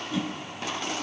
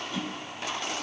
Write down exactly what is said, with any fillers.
(no speech)